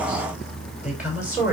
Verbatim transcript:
They come a story.